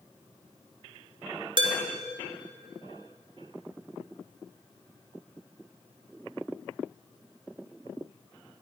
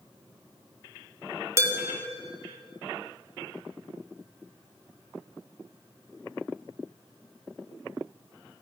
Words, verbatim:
(no speech)